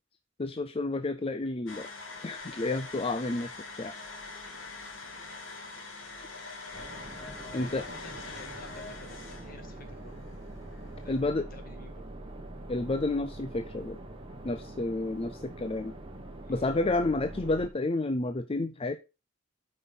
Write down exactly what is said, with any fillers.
تشرب شوربة كده تلاقي ال... تلاقيها بتقع منك وبتاع. انت هي نفس الفكرة. البدل تلاتين يورو. البدل نفس الفكرة برضه، نفس نفس الكلام. بس على فكرة أنا ما لعبتش بدل تقريبا غير مرتين في حياتي.